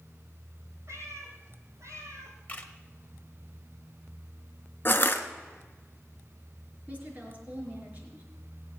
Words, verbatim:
Mister Bell's whole manner changed.